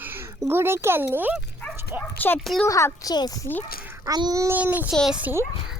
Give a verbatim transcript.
గుడికి వెళ్ళి చెట్లు హక్ చేసి అన్నీ చేసి